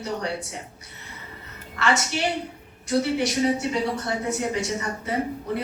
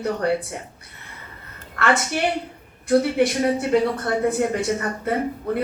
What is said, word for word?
হয়েছে। আজকে যদি দেশনেত্রী বেগম খালেদা জিয়া বেঁচে থাকতেন, উনি